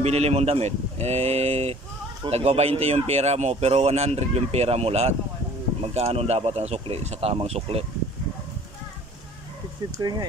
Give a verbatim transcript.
Binili mong damit, eh, nagbabainte yung pera mo, pero one hundred yung pera mo lahat. Magkano dapat ang sukli sa tamang sukli? sixty-three nga eh.